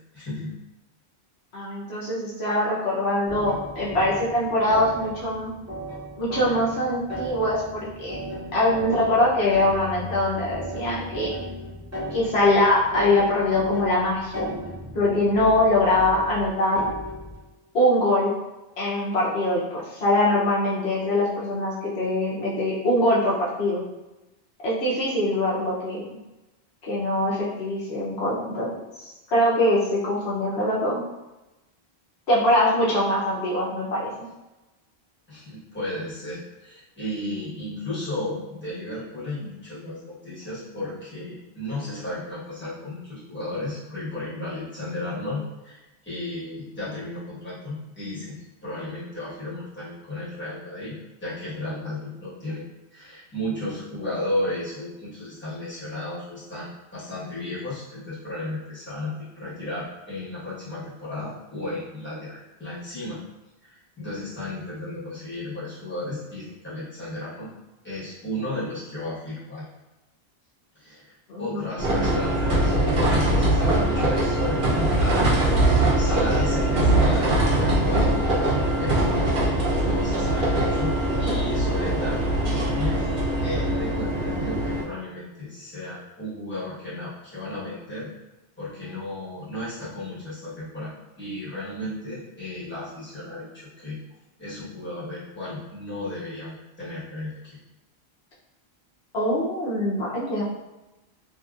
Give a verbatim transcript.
Ah, entonces estaba recordando, me parece temporadas mucho, mucho más antiguas porque al- recuerdo que había un momento donde decían que, que Salah había perdido como la magia porque no lograba anotar un gol en un partido y pues Salah normalmente es de las personas que te mete un gol por partido. Es difícil verlo que, que no efectivice un gol, entonces creo que estoy confundiéndolo con temporadas mucho más antiguas, me parece. Puede ser. Y incluso de Liverpool hay muchas más noticias porque no se sabe qué va a pasar con muchos jugadores. Porque, por ejemplo, Alexander Arnold eh, ya terminó contrato y dicen que probablemente va a firmar también con el Real Madrid, ya que el Real Madrid no tiene muchos jugadores o muchos están lesionados o están bastante viejos, entonces probablemente se van a ti- retirar en la próxima temporada o en la de la encima. Entonces estaban intentando conseguir varios jugadores y dicen que Alexander Arnold es uno de los que va a firmar. Ujú. Otras personas de las que no se sabe mucho es sobre Ronaldo. Salah dice que está disponible, pero no se sabe mucho. Y sobre Darwin Núñez, eh, tengo entendido que probablemente sea un jugador que, na- que van a vender porque no, no destacó mucho esta temporada. Y realmente eh, la afición ha dicho que es un jugador del cual no deberían tenerlo en el equipo. Oh, vaya.